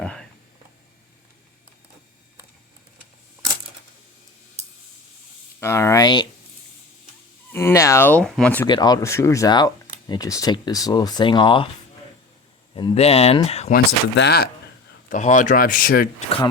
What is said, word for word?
Alright. Now, once we get all the screws out, you just take this little thing off. And then, once after that, the hard drive should come